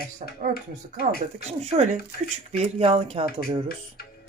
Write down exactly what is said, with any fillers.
Arkadaşlar örtümüzü kaldırdık. Şimdi şöyle küçük bir yağlı kağıt alıyoruz.